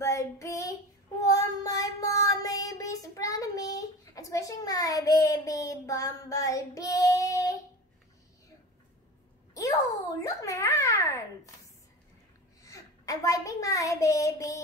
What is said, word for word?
Baby, want my mommy be so proud of me and squishing my baby bumblebee. Ew, look at my hands. I'm wiping my baby